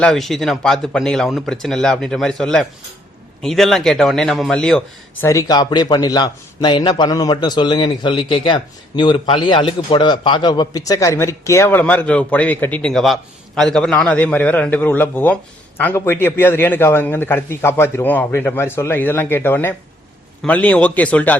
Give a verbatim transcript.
எல்லா விஷயத்தையும் நம்ம பார்த்து பண்ணிக்கலாம், ஒன்றும் பிரச்சனை இல்லை அப்படின்ற மாதிரி சொல்ல, இதெல்லாம் கேட்ட உடனே நம்ம மல்லியோ சரிக்கா அப்படியே பண்ணிடலாம், நான் என்ன பண்ணணும் மட்டும் சொல்லுங்க எனக்கு சொல்லி கேட்க, நீ ஒரு பழைய அழுக்கு புடவை பார்க்க பிச்சைக்காரி மாதிரி கேவலமா இருக்கிற ஒரு புடவையை கட்டிட்டுங்க வா, அதுக்கப்புறம் நானும் அதே மாதிரி வேற ரெண்டு பேரும் உள்ள போவோம், அங்க போயிட்டு எப்படியாவது ரேணுக்கு அவங்க வந்து கடத்தி காப்பாத்திடுவோம் அப்படின்ற மாதிரி சொல்ல, இதெல்லாம் கேட்ட உடனே மல்லியும் ஓகே சொல்லிட்டு